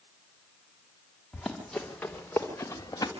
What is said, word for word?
(no speech)